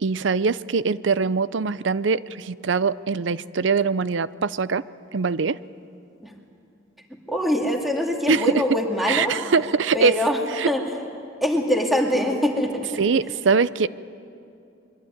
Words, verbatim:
¿Y sabías que el terremoto más grande registrado en la historia de la humanidad pasó acá, en Valdivia? Uy, ese no sé si es bueno o es malo, pero Es es interesante. Sí, ¿sabes qué?